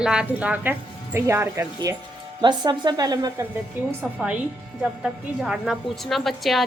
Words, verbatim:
ला धुला कर तैयार कर दिए। बस सबसे पहले मैं कर देती हूँ सफाई, जब तक कि झाड़ना पूछना बच्चे आ